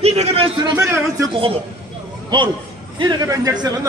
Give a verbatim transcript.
I de bɛ sɛnɛ bɛ ka se kɔkɔ bɔ. Hɔn i de bɛ ɲɛkisɛ la.